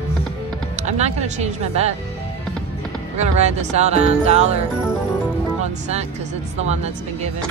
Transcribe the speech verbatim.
I'm not gonna change my bet. We're gonna ride this out on dollar one cent because it's the one that's been given